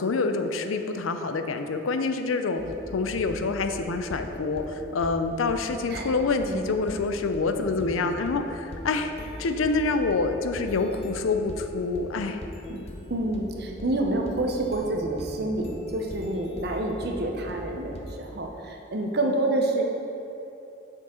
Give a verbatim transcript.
总有一种吃力不讨好的感觉。关键是这种同事有时候还喜欢甩锅，呃，到事情出了问题就会说是我怎么怎么样，然后，哎，这真的让我就是有苦说不出，哎。嗯，你有没有剖析过自己的心理？就是你难以拒绝他人的时候，你更多的是